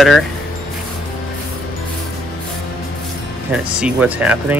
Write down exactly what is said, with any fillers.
better kind of see what's happening.